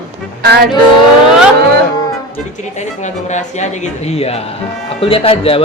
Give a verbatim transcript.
Aduh. Jadi ceritanya pengagum rahasia aja gitu? Iya, aku lihat aja.